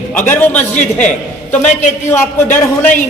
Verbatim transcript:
अगर वो मस्जिद है तो मैं कहती हूँ आपको डर होना ही